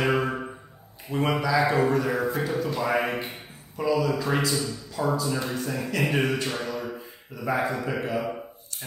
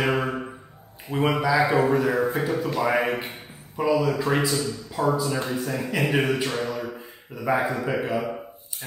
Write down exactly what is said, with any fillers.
We went back over there, picked up the bike, put all the crates of parts and everything into the trailer, or the back of the pickup.